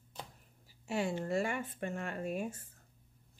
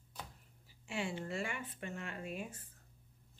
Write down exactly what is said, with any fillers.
And last but not least,